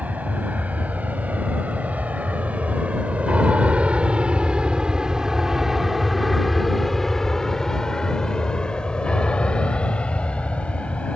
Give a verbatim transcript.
(no speech)